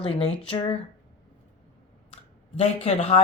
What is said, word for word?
nature, they could hide